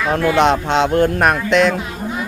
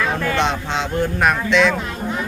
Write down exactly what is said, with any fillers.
มโนราพาเวินนางแตง